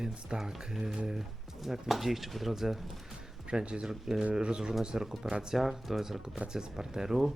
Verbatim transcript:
Więc tak, jak widzieliście po drodze, wszędzie jest rozłożona jest rekuperacja. To jest rekuperacja z parteru.